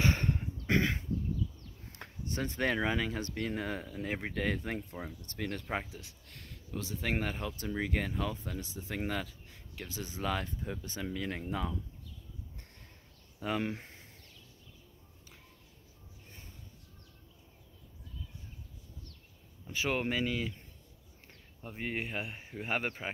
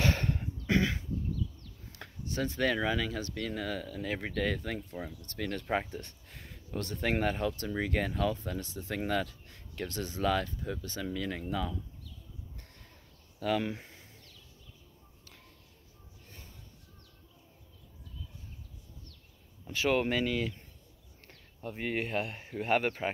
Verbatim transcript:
Since then, running has been a, an everyday thing for him. It's been his practice. It was the thing that helped him regain health, and it's the thing that gives his life purpose and meaning now. Um, I'm sure many of you uh, who have a practice